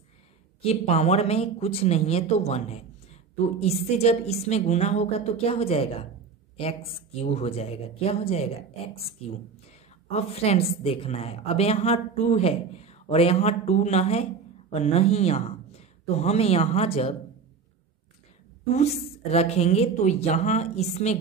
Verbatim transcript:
कि पावर में कुछ नहीं है तो वन है, तो इससे जब इसमें गुना होगा तो क्या हो जाएगा, एक्स क्यू हो जाएगा। क्या हो जाएगा, एक्स क्यू। अब फ्रेंड्स देखना है, अब यहाँ टू है और यहाँ टू ना है और न ही यहाँ, तो हम यहाँ जब टू रखेंगे तो यहाँ इसमें